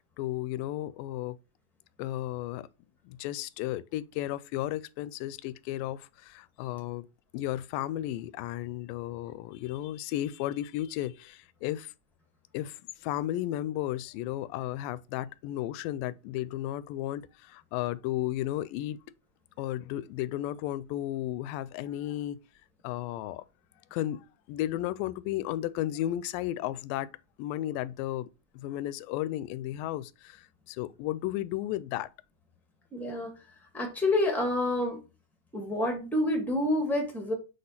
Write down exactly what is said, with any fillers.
to you know uh, uh, just uh, take care of your expenses, take care of uh, your family, and uh, you know save for the future. If if family members you know uh, have that notion that they do not want uh, to you know eat, or do, they do not want to have any uh, con- they do not want to be on the consuming side of that money that the woman is earning in the house. So what do we do with that? Yeah, actually, um, what do we do with